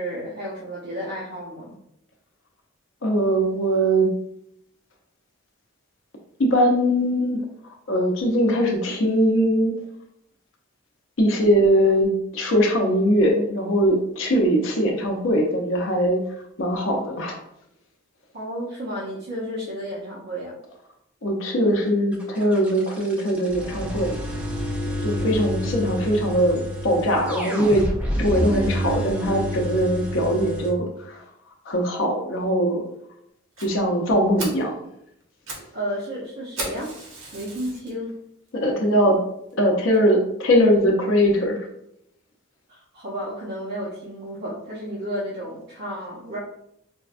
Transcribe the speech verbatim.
是还有什么别的爱好吗？呃，我一般呃最近开始听一些说唱音乐，然后去了一次演唱会，感觉还蛮好的。哦，是吗？你去的是谁的演唱会呀？我去的是 Taylor the Creator 的演唱会，就非常现场非常的爆炸，然后因为周围都很吵，但是他整个人表演就很好，然后就像造梦一样。呃，是是谁呀？没听清。呃，他叫呃 Taylor Taylor the Creator。好吧，我可能没有听过。他是一个那种唱 rap